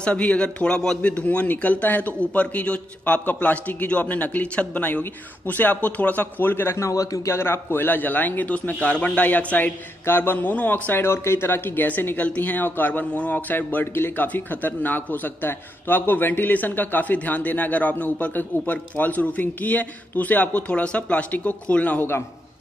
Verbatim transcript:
सा भी अगर थोड़ा बहुत भी धुआं निकलता है तो ऊपर की जो आपका प्लास्टिक की जो आपने नकली छत बनाई होगी उसे आपको थोड़ा सा खोल के रखना होगा, क्योंकि अगर आप कोयला जलाएंगे तो उसमें कार्बन डाइऑक्साइड, कार्बन मोनोऑक्साइड और कई तरह की गैसें निकलती हैं और कार्बन मोनोऑक्साइड बर्ड के लिए काफी खतरनाक हो सकता है। तो आपको वेंटिलेशन का काफी ध्यान देना है। अगर आपने ऊपर ऊपर फॉल्स रूफिंग की है तो उसे आपको थोड़ा सा प्लास्टिक को खोलना होगा।